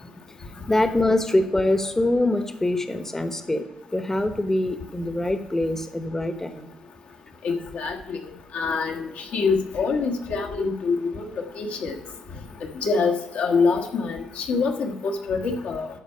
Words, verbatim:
That must require so much patience and skill. You have to be in the right place at the right time. Exactly. And she is always traveling to remote locations. Just uh, last month, she was in Costa Rica